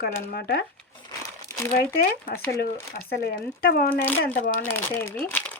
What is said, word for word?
ముక్కలు అనమాట. ఇవైతే అసలు అసలు ఎంత బాగున్నాయంటే అంత బాగున్నాయి అయితే ఇవి.